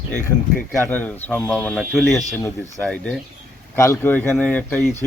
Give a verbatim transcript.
এখানকে কাটার সম্ভাবনা চলে আসছে নদীর সাইডে। কালকে ওইখানে একটা ই